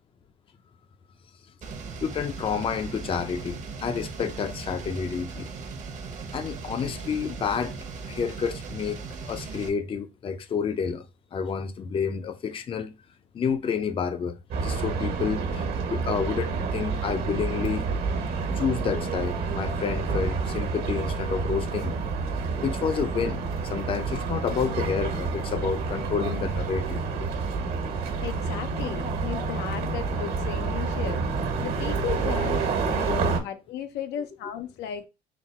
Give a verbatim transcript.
You turn trauma into charity. I respect that strategy deeply. And honestly, bad haircuts make us creative, like storyteller. I once blamed a fictional new trainee barber just so people uh, wouldn't think I willingly choose that style. My friend felt sympathy instead of roasting me, which was a win. Sometimes it's not about the haircut, it's about controlling the narrative. Exactly. He's the man that puts the initial. The people follow the name. But if it is sounds like